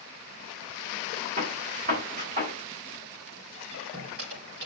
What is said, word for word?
(no speech)